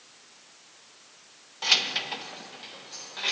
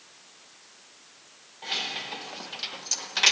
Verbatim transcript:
(no speech)